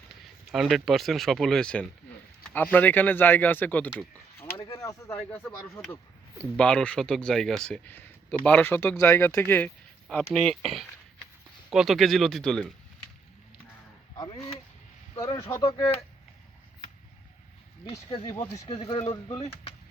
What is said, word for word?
Hundred percent সফল হয়েছেন। আপনার এখানে জায়গা আছে কতটুক? আমার এখানে আছে জায়গা আছে বারো শতক। বারো শতক জায়গা আছে। তো বারো শতক জায়গা থেকে আপনি কত কেজি লতি তোলেন? আমি ধরেন শতকে বিশ কেজি পঁচিশ কেজি করে লতি তুলি।